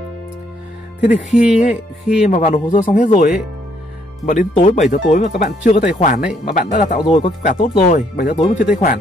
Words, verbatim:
Thế thì khi ấy, khi mà vào nộp hồ sơ xong hết rồi ấy, mà đến tối bảy giờ tối mà các bạn chưa có tài khoản ấy, mà bạn đã là tạo rồi, có kết quả tốt rồi, bảy giờ tối mà chưa tài khoản